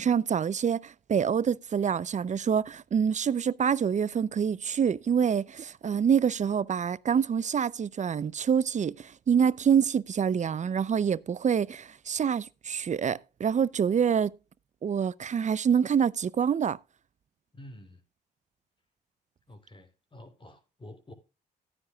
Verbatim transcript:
上找一些北欧的资料，想着说，嗯，是不是八九月份可以去？因为，呃，那个时候吧，刚从夏季转秋季，应该天气比较凉，然后也不会下雪，然后九月我看还是能看到极光的。嗯，OK，哦哦，我我